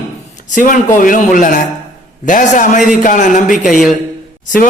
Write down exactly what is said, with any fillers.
சிவன் கோவிலும் உள்ளன. தேச அமைதிக்கான நம்பிக்கையில் சிவ